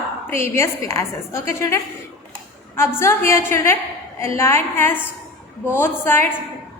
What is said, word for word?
previous classes. Okay children, observe here children, a line has both sides